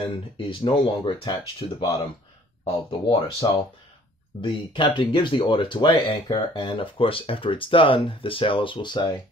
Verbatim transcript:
and is no longer attached to the bottom of the water. So the captain gives the order to weigh anchor, and of course after it's done, the sailors will say,